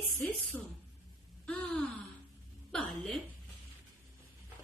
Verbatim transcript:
es eso? Ah, vale.